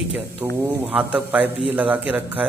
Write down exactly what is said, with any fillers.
ठीक है, तो वो वहां तक पाइप ये लगा के रखा है।